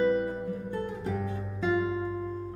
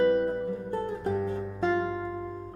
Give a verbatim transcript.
(no speech)